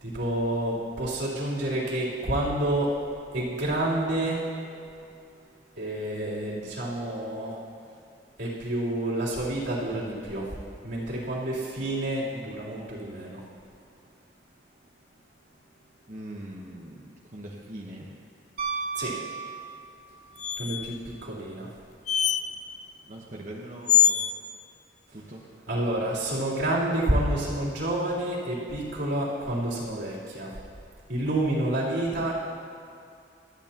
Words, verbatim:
Tipo, posso aggiungere che quando è grande, eh, diciamo, è più, la sua vita dura di più, mentre quando è fine dura molto di meno. Mm, quando è fine? Sì, quando è più piccolina. No, aspetta, ripetimelo tutto. Allora, sono grande quando sono giovane e piccola quando sono vecchia. Illumino la vita